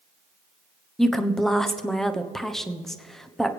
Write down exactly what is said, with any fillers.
You can blast my other passions, but